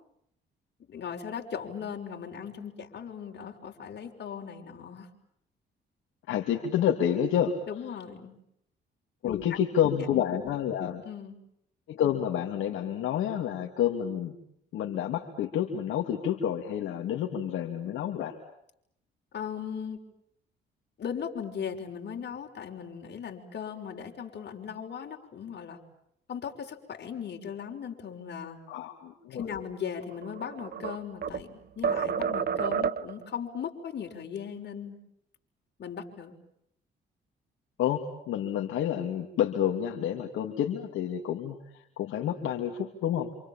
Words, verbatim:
Rồi sau đó trộn lên rồi mình ăn trong chảo luôn, đỡ khỏi phải lấy tô này nọ. À, thì cái tính ra tiện đó chứ. Đúng rồi. Rồi Mình cái ăn cái cơm của nhanh. bạn á là Ừm. cái cơm mà bạn hồi nãy bạn nói á là cơm mình mình đã bắc từ trước, mình nấu từ trước rồi hay là đến lúc mình về mình mới nấu vậy bạn? Ờm, đến lúc mình về thì mình mới nấu, tại mình nghĩ là cơm mà để trong tủ lạnh lâu quá nó cũng, gọi là, không tốt cho sức khỏe nhiều cho lắm, nên thường là Ờ, đúng khi rồi. nào mình về thì mình mới bắc nồi cơm, mà tại với lại bắc nồi cơm nó cũng không mất quá nhiều thời gian nên mình bắc được. Ồ, mình mình thấy là bình thường nha, để mà cơm chín á thì thì cũng cũng phải mất ba mươi phút, đúng hông?